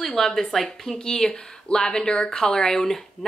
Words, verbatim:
I really love this like pinky lavender color. I own